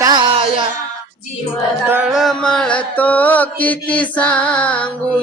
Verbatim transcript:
ताया जीव तळमळतो किती सांगू